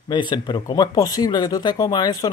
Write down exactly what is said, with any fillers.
Me dicen, pero ¿cómo es posible que tú te comas eso?